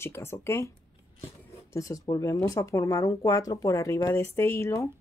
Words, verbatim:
chicas, ¿ok? Entonces volvemos a formar un cuatro por arriba de este hilo.